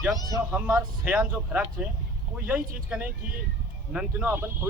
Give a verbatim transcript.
जब से हमार सयान जो खराब थे वो यही चीज कने कि नंतनो अपन